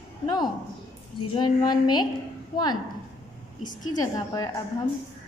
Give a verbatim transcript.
No, zero and one make one. इसकी जगह पर अब हम